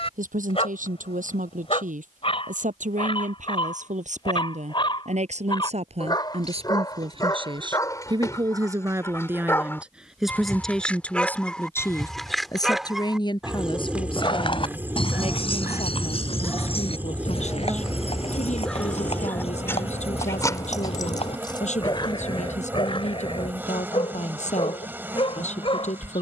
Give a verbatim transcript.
his presentation to a smuggler chief, a subterranean palace full of splendour, an excellent supper, and a spoonful of hashish. He recalled his arrival on the island, his presentation to a smuggler chief, a subterranean palace full of splendour, an excellent supper, and a spoonful of hashish. Should he impose his galleys on those two dazzling children, or should he consummate his own immediate involvement by himself, as he put it, for